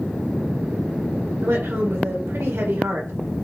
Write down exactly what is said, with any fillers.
I went home with a pretty heavy heart.